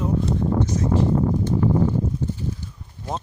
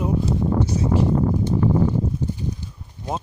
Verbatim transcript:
So, you think, what